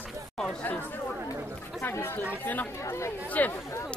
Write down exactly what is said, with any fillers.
Tak, det er kvinder. Chef.